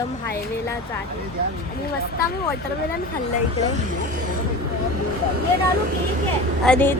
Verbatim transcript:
हायवेलाच आहे आणि मस्त आम्ही वॉटरमेलन खाल्लं इकडे आणि